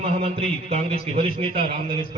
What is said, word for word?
महामंत्री कांग्रेस के वरिष्ठ नेता राम नरेश